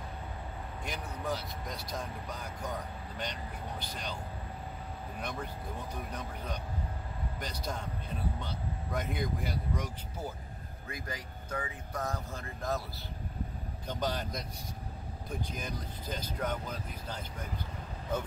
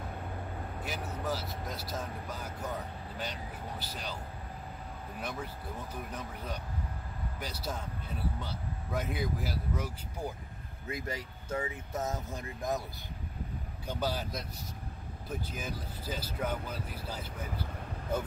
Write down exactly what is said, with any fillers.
End of the month's the best time to buy a car. The managers want to sell. The numbers, they want those numbers up. Best time, end of the month. Right here we have the Rogue Sport. Rebate thirty-five hundred dollars. Come by and let's put you in. Let's test drive one of these nice babies.